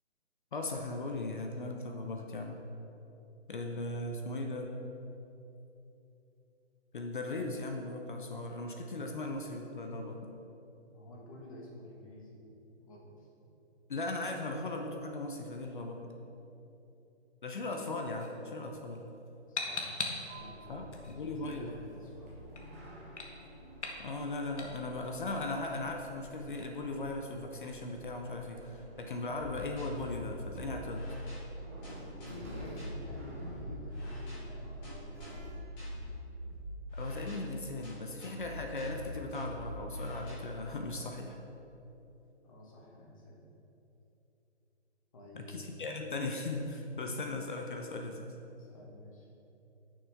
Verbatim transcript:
اه صح، انا بقول ايه، دماغي اتلخبطت يعني. ال- اسمه ايه ده؟ الدريس يا عم، اللي هو بتاع الصغار. أنا مشكلتي الاسماء المصري بتلخبط. ما هو البول ده اسمه الإنجليزي غلط. لا انا عارف، انا بحاول اربطه بحاجه مصري فدي الغلط. ده شيل الاطفال يا عم، شيل الاطفال. صح. صح، قولي فايض. تالت سؤال. اه لا لا لا، انا بقى اصل انا انا انا عارف المشكله دي، البوليو فيروس والفاكسينيشن بتاعه مش عارف ايه. لكن بالعربي بقى ايه هو البوليو ده، فتلاقيني اعترضت. هو تقريبا الانسان، بس في حاجه حاجة- كائنات كتير بتعرض او سؤال على فكره مش صحيح. اه صح، الإنسان. اكيد في طيب. كائنات تانية. طب استنى اسالك انا سؤال لذيذ. اسأل ماشي.